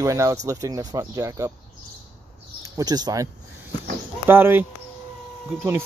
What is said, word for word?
Right now it's lifting the front jack up, which is fine. Battery, Group twenty-four.